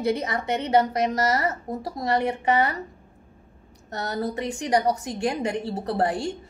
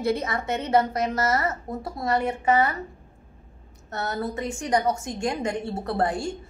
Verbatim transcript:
Jadi arteri dan vena untuk mengalirkan uh, nutrisi dan oksigen dari ibu ke bayi